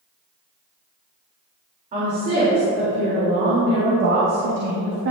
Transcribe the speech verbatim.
On the sixth appeared a long narrow box containing the